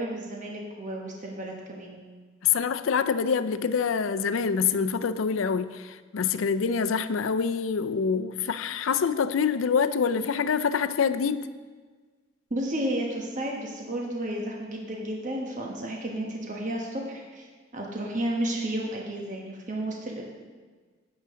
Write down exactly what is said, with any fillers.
والزمالك ووسط البلد كمان. بس انا رحت العتبة دي قبل كده زمان، بس من فترة طويلة قوي. بس كانت الدنيا زحمة قوي، وحصل تطوير دلوقتي ولا في حاجة فتحت فيها جديد؟ بصي هي اتوسعت بس برضه هي زحمة جدا جدا، فأنصحك ان انتي تروحيها الصبح او تروحيها مش في يوم اجازة، يعني في يوم وسط